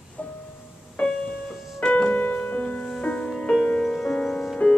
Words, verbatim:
(no speech)